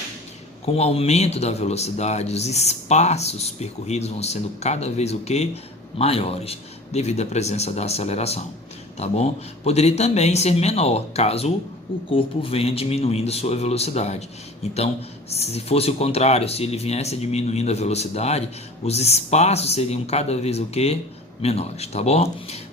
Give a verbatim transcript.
Com o aumento da velocidade, os espaços percorridos vão sendo cada vez o quê? Maiores, devido à presença da aceleração, tá bom? Poderia também ser menor, caso o corpo venha diminuindo sua velocidade. Então, se fosse o contrário, se ele viesse diminuindo a velocidade, os espaços seriam cada vez o quê? Menores, tá bom?